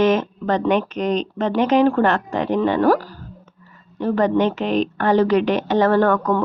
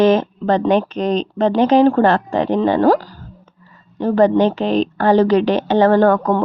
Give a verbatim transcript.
ಬದನೆಕಾಯಿ ಬದನೆಕಾಯಿನೂ ಕೂಡ ಹಾಕ್ತಾಯಿದ್ದೀನಿ ನಾನು. ನೀವು ಬದನೆಕಾಯಿ ಆಲೂಗೆಡ್ಡೆ ಎಲ್ಲವನ್ನು ಹಾಕ್ಕೊಬೋದು.